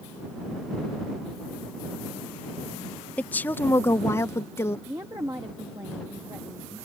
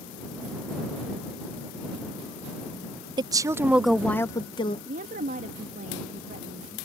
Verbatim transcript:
The children will go wild with delight.